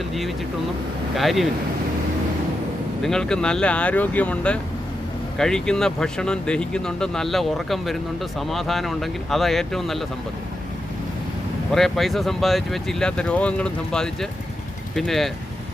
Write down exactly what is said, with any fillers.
ജീവിച്ചിട്ടൊന്നും കാര്യമില്ല. നിങ്ങൾക്ക് നല്ല ആരോഗ്യമുണ്ട്, കഴിക്കുന്ന ഭക്ഷണം ദഹിക്കുന്നുണ്ട്, നല്ല ഉറക്കം വരുന്നുണ്ട്, സമാധാനം ഉണ്ടെങ്കിൽ അതാ ഏറ്റവും നല്ല സമ്പത്ത്. കുറേ പൈസ സമ്പാദിച്ച് വെച്ച് ഇല്ലാത്ത രോഗങ്ങളും സമ്പാദിച്ച് പിന്നെ